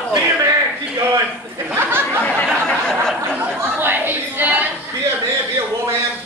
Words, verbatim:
Be a man, keep going. What he said? Be a man, be a woman.